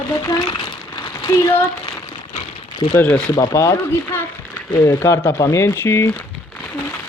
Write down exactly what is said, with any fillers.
Depan, pilot. Tu też jest chyba pad. Drugi pad. Yy, karta pamięci.